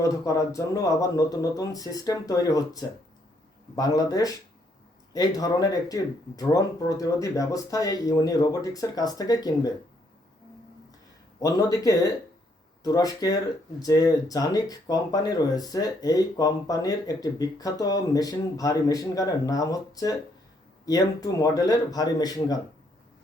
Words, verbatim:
রোধ করার জন্য আবার নতুন নতুন সিস্টেম তৈরি হচ্ছে। বাংলাদেশ এই ধরনের একটি ড্রোন প্রতিরোধী ব্যবস্থা এই ইউনি রোবোটিক্সের কাছ থেকে কিনবে। অন্যদিকে তুরস্কের যে জানিক কোম্পানি রয়েছে, এই কোম্পানির একটি বিখ্যাত মেশিন ভারী মেশিন গানের নাম হচ্ছে এম টু মডেলের ভারী মেশিন গান।